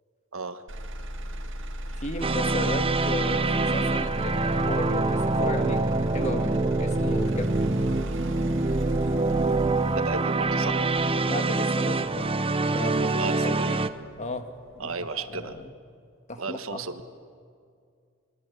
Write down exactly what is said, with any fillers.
آه. في مسلسلات في مسلسل حلو أوي اسمه كابتن. ده قديم والّا صح؟ لا ده لسه آه لسه جديد؟ اه. آه أيوه عشان كده. صح آه لسه محمد. واصل.